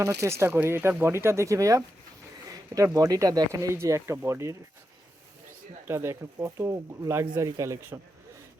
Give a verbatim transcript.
দেখানোর চেষ্টা করি। এটার বডিটা দেখি ভাইয়া, এটার বডিটা দেখেন, এই যে একটা বডির এটা দেখেন কত লাক্সারি কালেকশন,